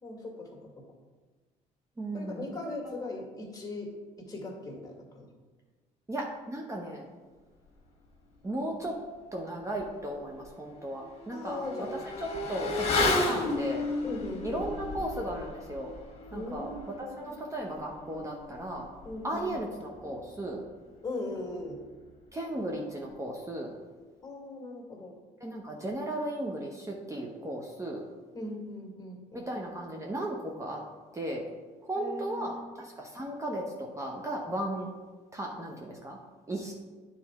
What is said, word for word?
うん、そっかそっかそっか。うそれがにかげつん。がいち、いち学期みたいな感じ。いや、なんかね、もうちょっと長いと思います、本当は。なんか、ああ、じゃあ、私ちょっと特殊なんで、うんいろんなコースがあるんですよ。なんか、うん私の例えば学校だったら、うん アイエルツ のコース、うんうんうんケンブリッジのコース、ああ、なるほで、なんか、ジェネラルイングリッシュっていうコース、ど。うんうんみたいな感じで何個かあって、うん本当は確かさんかげつとかがワンタ、なんていうんですか、一